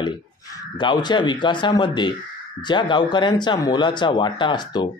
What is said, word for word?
गावच्या विकासामध्ये ज्या गावकऱ्यांचा मोलाचा वाटा असतो